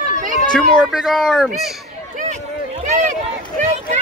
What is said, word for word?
Two more big arms.